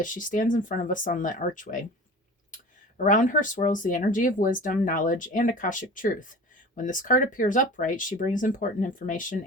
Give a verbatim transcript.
She stands in front of a sunlit archway. Around her swirls the energy of wisdom, knowledge, and Akashic truth. When this card appears upright, she brings important information